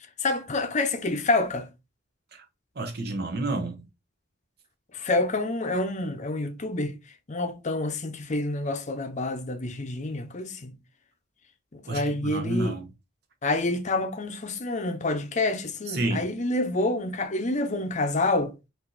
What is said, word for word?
Sabe, conhece aquele Felca? Acho que de nome não. Felca é um, é um, é um youtuber, um altão assim que fez um negócio lá da base da Virgínia, coisa assim. Acho que de Aí nome ele, não. aí ele tava como se fosse num, num podcast assim. Aí Sim. ele levou um, ca- ele levou um casal.